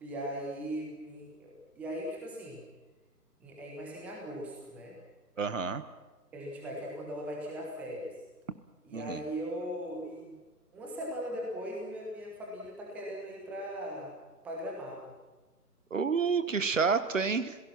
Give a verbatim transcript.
E aí, e aí, tipo assim, aí vai ser em agosto, né? Aham. Que a gente vai, que é quando ela vai tirar férias. E Uhum. aí eu, e uma semana depois, minha, minha família tá querendo ir pra, pra Gramado. Uh, que chato, hein?